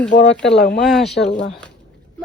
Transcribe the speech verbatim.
বড় একটা লাউ মাশাআল্লাহ।